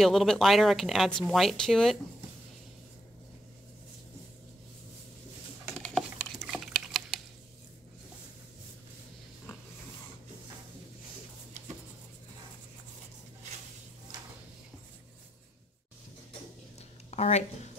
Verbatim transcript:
A little bit lighter, I can add some white to it. All right,